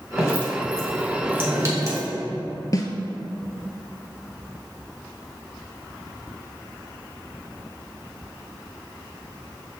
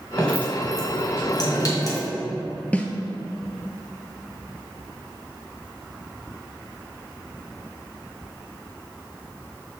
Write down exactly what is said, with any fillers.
(no speech)